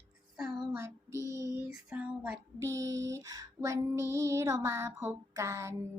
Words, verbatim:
สวัสดีสวัสดีวันนี้เรามาพบกัน